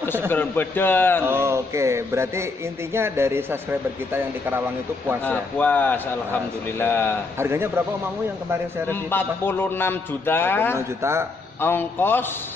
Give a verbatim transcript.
kesegaran badan. Oh, Oke, okay. Berarti intinya dari subscriber kita yang di Karawang itu puas uh, ya? Puas, alhamdulillah. Okay. Harganya berapa Om Mangu yang kemarin saya review? empat puluh enam juta. empat puluh enam juta. Ongkos